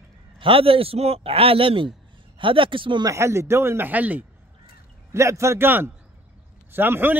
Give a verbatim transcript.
هذا اسمه عالمي، هذاك اسمه محلي، الدوري المحلي لعب فرقان. سامحوني